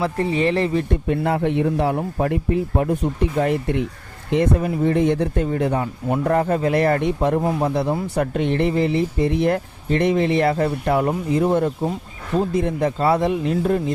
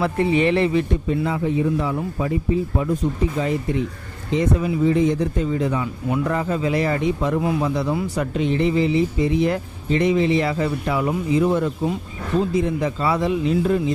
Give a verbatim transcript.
கிராமத்தில் ஏழை வீட்டு பெண்ணாக இருந்தாலும் படிப்பில் படு சுட்டி காயத்ரி. கேசவன் வீடு எதிர்த்த வீடுதான். ஒன்றாக விளையாடி பருவம் வந்ததும் சற்று இடைவெளி பெரிய இடைவெளியாக விட்டாலும் இருவருக்கும் பூந்திருந்த காதல் நின்று